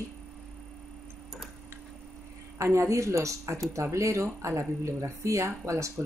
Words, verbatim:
añadirlos a tu tablero, a la bibliografía o a las